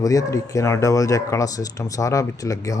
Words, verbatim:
ਵਧੀਆ ਤਰੀਕੇ ਨਾਲ ਡਬਲ ਜੈਕ ਵਾਲਾ ਸਿਸਟਮ ਸਾਰਾ ਵਿੱਚ ਲੱਗਿਆ।